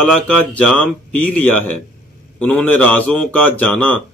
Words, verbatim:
ताला का जाम पी लिया है। उन्होंने राजों का जाना